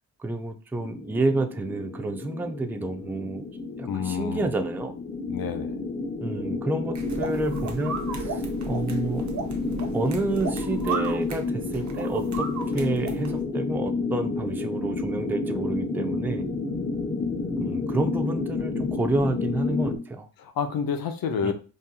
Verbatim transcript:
그리고 좀 이해가 되는 그런 순간들이 너무 약간 음. 신기하잖아요. 네네. 음 그런 것들을 보면 어 어느 시대가 됐을 때 어떻게 해석되고 어떤 방식으로 조명될지 모르기 때문에 음 그런 부분들을 좀 고려하긴 하는 것 같아요. 아 근데 예. 사실은